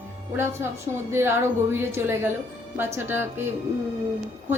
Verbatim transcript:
ওরা সব সমুদ্রের আরও গভীরে চলে গেল। বাচ্চাটাকে